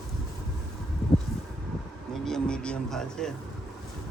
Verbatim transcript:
Medium medium ફાલ છે.